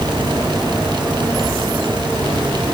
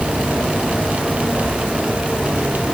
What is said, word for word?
(no speech)